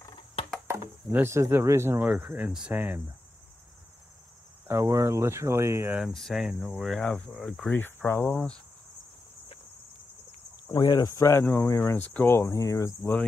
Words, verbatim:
This is the reason we're insane. Uh, we're literally uh, insane. We have uh, grief problems. We had a friend when we were in school, and he was living